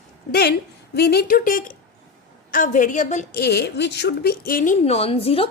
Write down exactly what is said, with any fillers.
Then we need to take a variable a which should be any non-zero